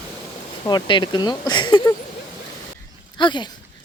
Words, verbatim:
Photo എടുക്കുന്നു. Okay,